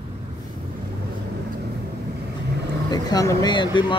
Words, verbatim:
They come to me and do my